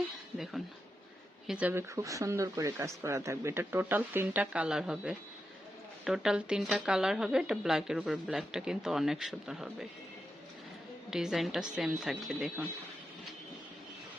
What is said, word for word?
দেখুন হিজাবে খুব সুন্দর করে কাজ করা থাকবে। এটা টোটাল তিনটা কালার হবে, টোটাল তিনটা কালার হবে। এটা ব্ল্যাকের উপর ব্ল্যাকটা কিন্তু অনেক সুন্দর হবে, ডিজাইনটা সেম থাকবে। দেখুন